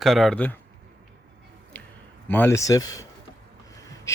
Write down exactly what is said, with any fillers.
karardı. Maalesef